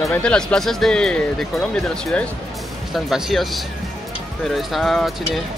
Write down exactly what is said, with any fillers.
Realmente las plazas de, de Colombia, de las ciudades, están vacías, pero esta tiene